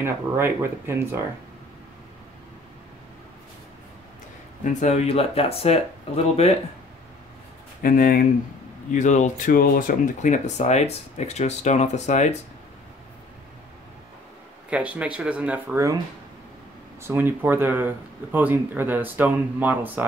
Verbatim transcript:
up right where the pins are. And so you let that set a little bit, and then use a little tool or something to clean up the sides, extra stone off the sides. Okay, just make sure there's enough room so when you pour the opposing or the stone model side,